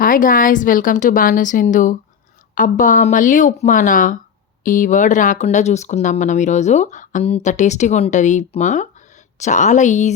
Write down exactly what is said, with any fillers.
Hi guys, welcome to బానస్ విందు. అబ్బా, మళ్ళీ ఉప్మానా? ఈ వర్డ్ రాకుండా చూసుకుందాం మనం ఈరోజు. అంత టేస్టీగా ఉంటుంది ఉప్మా, చాలా ఈజీ.